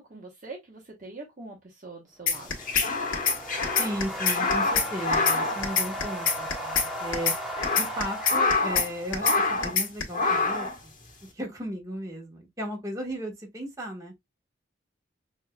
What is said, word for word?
com você que você teria com uma pessoa do seu lado. Sim, sim, com certeza. Isso é um bom ponto. É, de fato, é, eu acho que isso é bem mais legal com o outro do que comigo mesma. Que é uma coisa horrível de se pensar, né?